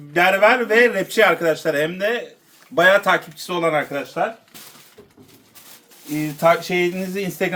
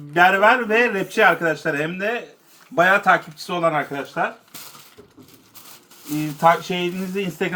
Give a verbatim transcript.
berber ve rapçi arkadaşlar. Hem de bayağı takipçisi olan arkadaşlar. Ee, ta şeyinizi Instagram